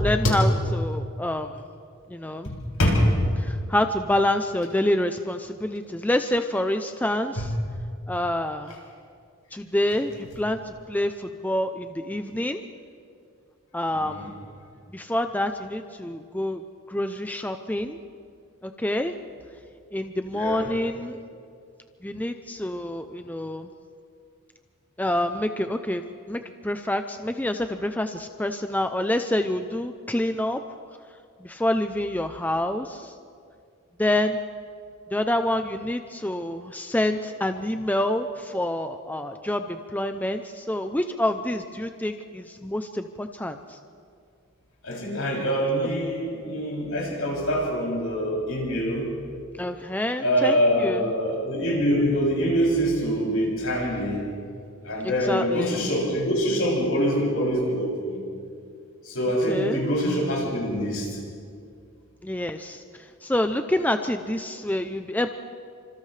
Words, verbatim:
learn how to, um, you know, how to balance your daily responsibilities. Let's say, for instance, uh, today you plan to play football in the evening. Um, before that, you need to go grocery shopping. Okay, in the morning, you need to, you know, uh, make it okay, make breakfast. Making yourself a breakfast is personal, or let's say you do clean up before leaving your house. Then the other one, you need to send an email for uh, job employment. So, which of these do you think is most important? I think I um in, in I think I will start from the email. Okay, thank you. Uh, the email because the email seems to be timely, and then grocery Exactly. shop. The grocery shop will always be always be open. So I think the Okay. grocery shop has to be the least. Yes. So looking at it this way, you'll be able